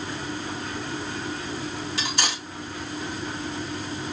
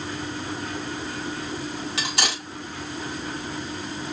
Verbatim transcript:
(no speech)